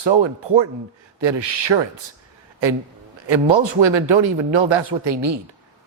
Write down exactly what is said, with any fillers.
so important, that assurance. And, and most women don't even know that's what they need.